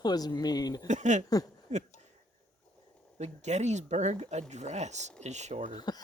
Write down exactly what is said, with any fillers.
was mean. The Gettysburg Address is shorter.